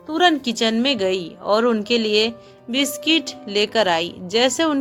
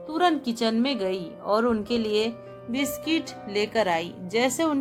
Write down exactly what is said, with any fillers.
तुरंत किचन में गई और उनके लिए बिस्किट लेकर आई। जैसे उन